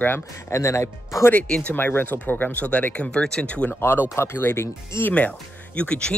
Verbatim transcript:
and then I put it into my rental program so that it converts into an auto-populating email. You could change